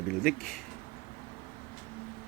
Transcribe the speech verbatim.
bildik.